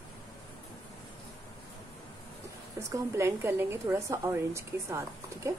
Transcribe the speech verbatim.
इसको हम ब्लेंड कर लेंगे थोड़ा सा ऑरेंज के साथ, ठीक है।